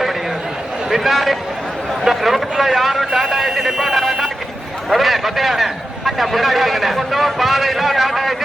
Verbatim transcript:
பின்னாடி ரோட்ல யாரும் டாடா ஏசி நிப்பாட்ட வேண்டாம். பாதையில டாடா ஏசி